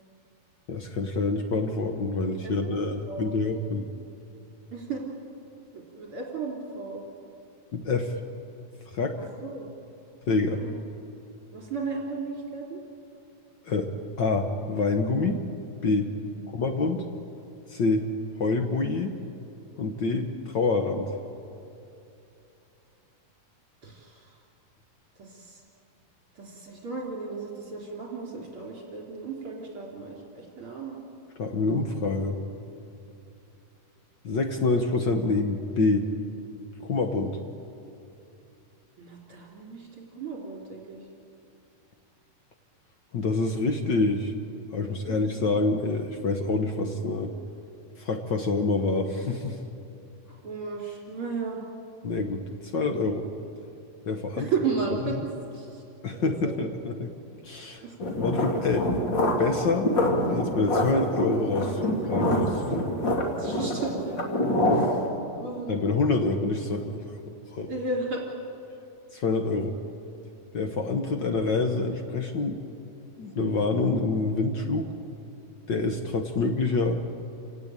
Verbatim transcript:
Das kann ich leider nicht beantworten, weil ich ja der Minderjährige bin. Mit F oder mit V? Mit F. Ach so. Frackträger. Was sind meine anderen Möglichkeiten? Äh, A. Weingummi. B. Kummerbund. C. Heulboje. Und D. Trauerrand. Das, das ist echt unangenehm, dass ich das ja schon machen muss. Aber ich glaube, ich werde die Umfrage starten, weil ich habe echt keine Ahnung. Starten wir die Umfrage. sechsundneunzig Prozent nehmen B. Kummerbund. Na dann nehme ich den Kummerbund, denke ich. Und das ist richtig. Aber ich muss ehrlich sagen, ich weiß auch nicht, was eine Frack, was auch immer war. Komisch, naja. Na nee, gut, zweihundert Euro. Wer verantwortlich? Ey, besser als bei den zweihundert Euro rauszukommen. Das stimmt. Nein, bei den hundert Euro, nicht zweihundert Euro. Ja. zweihundert Euro. Wer vor Antritt einer Reise entsprechend eine Warnung in den Wind schlug, der ist trotz möglicher